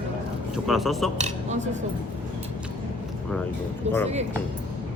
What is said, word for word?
젓가락 썼어? 안 썼어. 아 이거 젓가락. 너 쓰게.